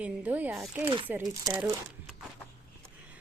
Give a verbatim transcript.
ಎಂದು ಯಾಕೆ ಹೆಸರಿಟ್ಟರು?